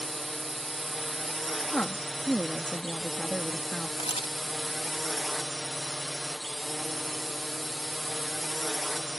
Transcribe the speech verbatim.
Huh. I knew there was something all together with a smell.